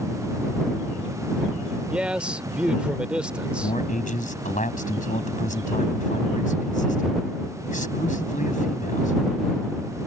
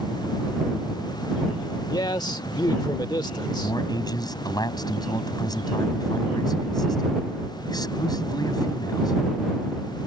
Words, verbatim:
Yes, viewed from a distance. More ages elapsed until at the present time in front of the system. Exclusively of females.